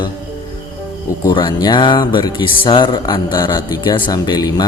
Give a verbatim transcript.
Ukurannya berkisar antara tiga sampai lima